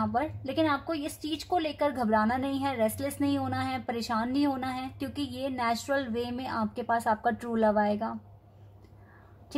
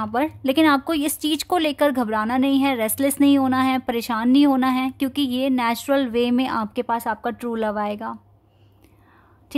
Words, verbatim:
यहाँ पर। लेकिन आपको इस चीज को लेकर घबराना नहीं है, रेस्टलेस नहीं होना है, परेशान नहीं होना है, क्योंकि ये नेचुरल वे में आपके पास आपका ट्रू लव आएगा।